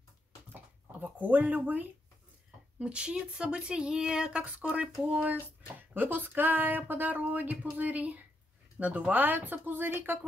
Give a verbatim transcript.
Вакуоль любый мчится бытие, как скорый поезд, выпуская по дороге пузыри. Надуваются пузыри, как